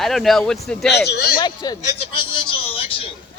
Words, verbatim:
I don't know. What's the day? Right. Election. It's a presidential election.